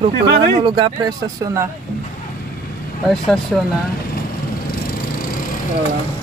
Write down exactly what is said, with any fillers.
Procurando um lugar para estacionar. Para estacionar. Olha lá.